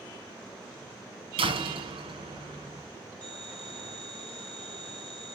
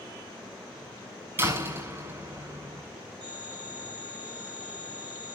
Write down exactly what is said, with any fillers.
(no speech)